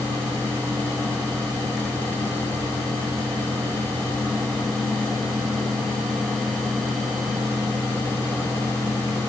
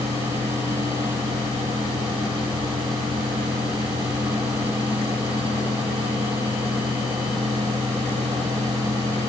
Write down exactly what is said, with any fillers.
(no speech)